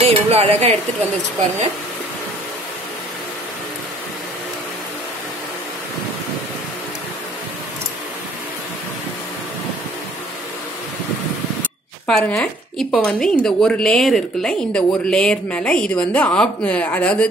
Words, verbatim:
எவ்வளவு அழகா எடுத்துட்டு வந்துருச்சு பாருங்க. பாருங்க இப்போ வந்து இந்த ஒரு லேயர் இருக்குல்ல, இந்த ஒரு லேயர் மேல இது வந்து அதாவது